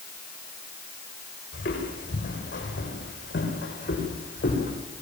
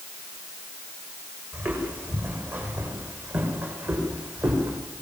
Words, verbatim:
(no speech)